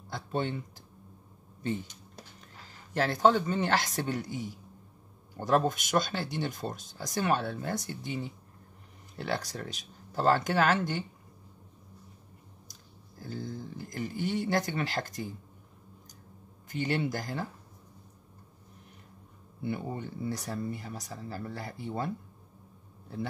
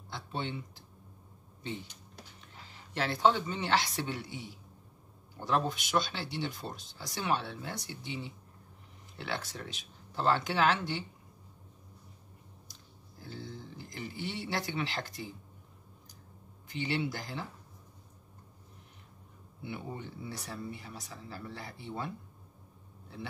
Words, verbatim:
at point B. يعني طالب مني احسب الاي واضربه في الشحنة يديني الفورس، اقسمه على الماس يديني الاكسلريشن. طبعا كده عندي الاي ناتج من حاجتين، في لمدة هنا نقول نسميها مثلا نعمل لها اي واحد لانها